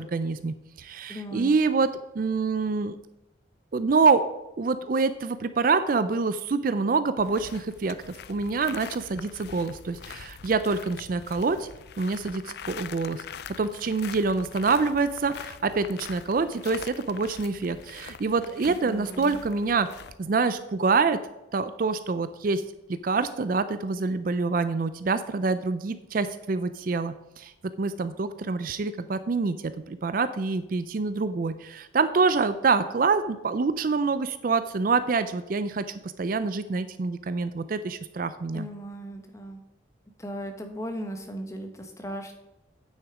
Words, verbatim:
организме. Понимаю. И вот, м, но вот у этого препарата было супер много побочных эффектов. У меня начал садиться голос. То есть я только начинаю колоть, у меня садится ко- голос. Потом в течение недели он восстанавливается, опять начинаю колоть, и то есть это побочный эффект. И вот это настолько меня, знаешь, пугает, то, то, что вот есть лекарство, да, от этого заболевания, но у тебя страдают другие части твоего тела. Вот мы с там с доктором решили как бы отменить этот препарат и перейти на другой. Там тоже, да, классно, по- лучше намного ситуации, но опять же, вот я не хочу постоянно жить на этих медикаментах. Вот это еще страх меня. Понимаю, да. Это, это больно, на самом деле, это страшно.